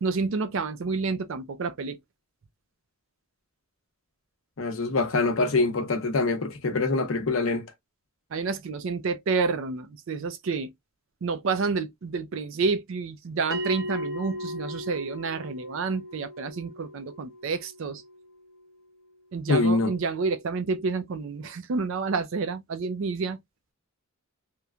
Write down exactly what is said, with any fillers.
no siento uno que avance muy lento tampoco la película. Eso es bacano, parce, importante también, porque qué pereza una película lenta. Hay unas que uno siente eternas, de esas que no pasan del, del principio y ya van treinta minutos y no ha sucedido nada relevante y apenas siguen colocando contextos. En Django, Uy, no. en Django directamente empiezan con, un, con una balacera, así inicia.